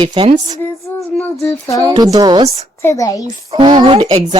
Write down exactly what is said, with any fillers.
defense to those who would examine